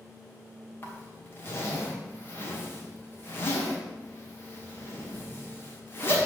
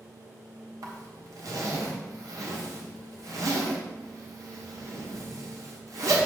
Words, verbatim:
(no speech)